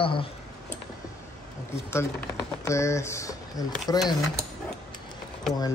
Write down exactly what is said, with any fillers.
Aquí está el, este es el freno con el